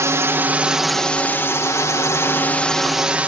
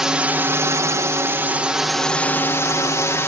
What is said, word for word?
(no speech)